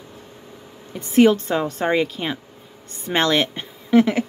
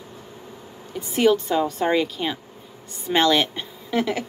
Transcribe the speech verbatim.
It's sealed, so sorry I can't smell it.